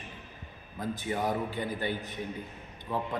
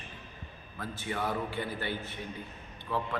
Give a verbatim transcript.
మంచి ఆరోగ్యాన్ని దయచేయండి, గొప్ప